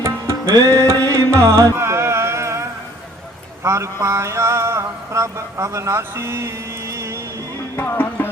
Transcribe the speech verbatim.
ਮੇਰੀ ਮਾਨ ਹਰ ਪਾਇਆ ਪ੍ਰਭ ਅਵਨਾਸੀ।